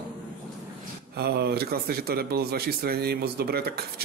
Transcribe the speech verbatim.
Říkal jste, že to nebylo z vaší strany moc dobré, tak v